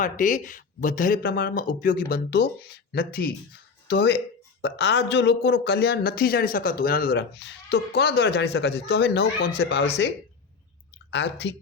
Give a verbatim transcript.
માટે વધારે પ્રમાણમાં ઉપયોગી બનતો નથી. તો હવે આ જો લોકોનું કલ્યાણ નથી જાણી શકાતું એના દ્વારા, તો કોના દ્વારા જાણી શકાશે? તો હવે નવો કોન્સેપ્ટ આવશે, આર્થિક